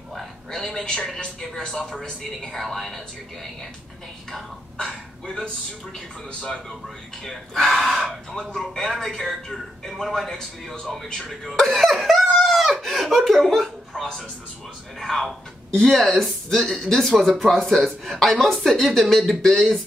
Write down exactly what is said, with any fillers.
One. Really make sure to just give yourself a receding hairline as you're doing it. And there you go. Wait, that's super cute from the side though, bro. You can't. I'm like a little anime character. In one of my next videos, I'll make sure to go okay, what process this was and how. Yes, th this was a process. I must say, if they made the base